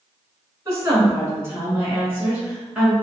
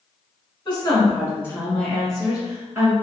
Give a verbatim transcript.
"For some part of the time," I answered. "I